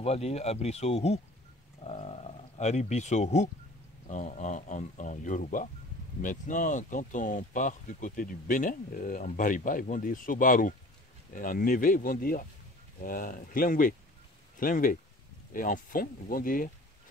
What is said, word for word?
On va lire Abrisohu, Aribisohu en, en, en Yoruba. Maintenant, quand on part du côté du Bénin, euh, en Bariba, ils vont dire Sobaru. Et en Névé, ils vont dire euh, Hlenwe. Hlenwe. Et en fond, ils vont dire